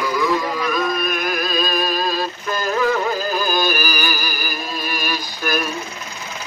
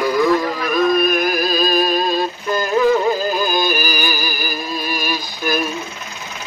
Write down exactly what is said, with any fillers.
(no speech)